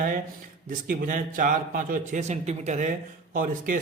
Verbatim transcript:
है जिसकी भुजाएं चार, पाँच और छः सेंटीमीटर है और इसके